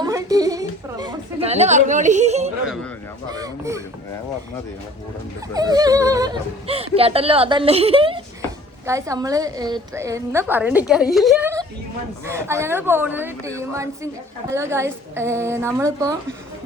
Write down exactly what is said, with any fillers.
കേട്ടല്ലോ അതന്നെ ഗായ്സ്. നമ്മള് എന്താ പറയണ്ടെനിക്കറിയില്ല. ഞങ്ങൾ പോകുന്നത് ടീം മൺസിൻ. ഹലോ ഗായ്സ്, നമ്മളിപ്പോ